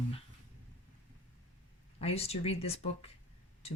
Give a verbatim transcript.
I used to read this book to